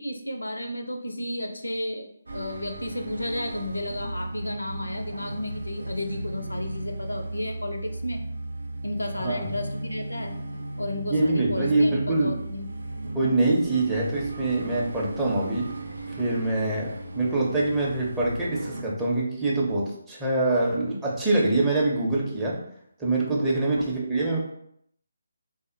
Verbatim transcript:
इसके बारे में तो किसी अच्छे व्यक्ति से पूछा जाए तो मुझे लगा आप ही का नाम आया दिमाग में कि अजय जी को तो सारी चीज़ें पता होती है पॉलिटिक्स में, इनका सारा हाँ इंटरेस्ट भी रहता है और इनको ये बिल्कुल ये बिल्कुल कोई नई चीज़ है तो इसमें मैं पढ़ता हूँ अभी, फिर मैं मेरे को लगता है कि मैं फिर पढ़ के डिस्कस करता हूँ क्योंकि ये तो बहुत अच्छा अच्छी लग रही है। मैंने अभी गूगल किया तो मेरे को देखने में ठीक लग रही है। मैं